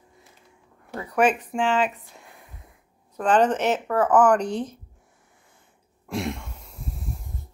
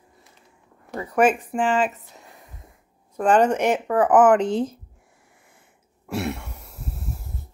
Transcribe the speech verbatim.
for quick snacks. So that is it for Aldi.